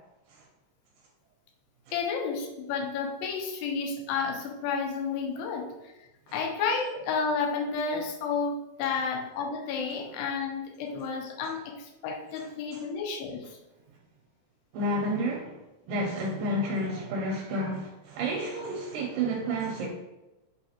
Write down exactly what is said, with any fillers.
It is, but the pastries are surprisingly good. I tried a lavender salt that other day and it was unexpectedly delicious. Lavender? That's adventurous for the stove. I usually stick to the classic.